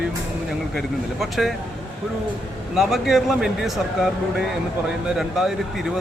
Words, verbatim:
ഞങ്ങൾ കരുതുന്നില്ല. പക്ഷേ ഒരു നവകേരളം എൻ ഡി എ സർക്കാരിലൂടെ എന്ന് പറയുന്ന രണ്ടായിരത്തി ഇരുപത്തി